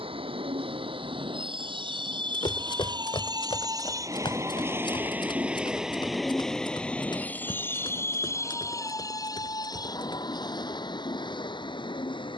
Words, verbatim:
(no speech)